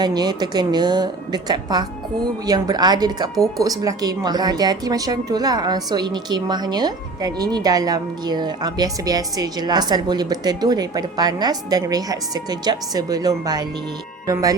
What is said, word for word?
terkena dekat paku yang berada dekat pokok sebelah kemah. Berhati-hati macam tu lah. So ini kemahnya dan ini dalam dia. Biasa-biasa je lah, asal boleh berteduh daripada panas dan rehat sekejap sebelum balik. Sebelum balik